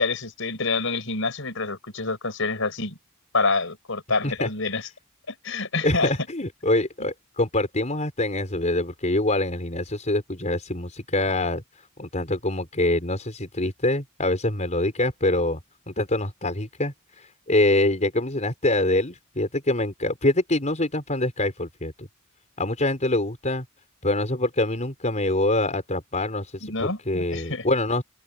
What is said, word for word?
a veces estoy entrenando en el gimnasio mientras escucho esas canciones así para cortarme las venas. Oye, oye, compartimos hasta en eso, fíjate, porque yo igual en el gimnasio soy de escuchar así música un tanto como que, no sé si triste, a veces melódicas, pero un tanto nostálgica. Eh, ya que mencionaste a Adele, fíjate que me enca- fíjate que no soy tan fan de Skyfall, fíjate. A mucha gente le gusta, pero no sé por qué a mí nunca me llegó a atrapar, no sé si ¿No? porque, bueno, no.